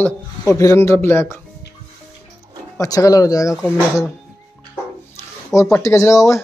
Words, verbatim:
और फिर अंदर ब्लैक, अच्छा कलर हो जाएगा कॉम्बिनेशन। और पट्टी कैसे लगा हुआ है?